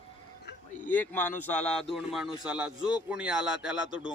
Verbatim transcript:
एक माणूस आला, दोन माणूस आला, जो कोणी आला त्याला तो